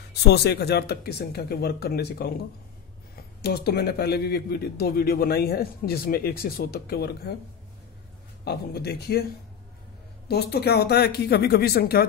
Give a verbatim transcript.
सौ से एक हजार तक की संख्या के वर्क करने सिखाऊंगा। दोस्तों मैंने पहले भी एक वीडियो दो वीडियो बनाई है जिसमें एक से सौ तक के वर्क हैं, आप उनको देखिए। दोस्तों क्या होता है कि कभी कभी संख्या